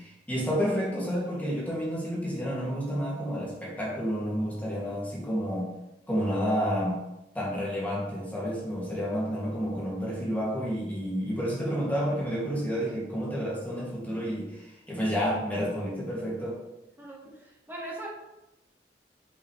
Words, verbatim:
Y está perfecto, ¿sabes? Porque yo también así lo quisiera, no me gusta nada como el espectáculo, no me gustaría nada así como, como nada tan relevante, ¿sabes? Me gustaría mantenerme como con un perfil bajo y, y, y por eso te preguntaba, porque me dio curiosidad, dije, ¿cómo te verás tú en el futuro? Y, y pues ya, me respondiste perfecto. Bueno, eso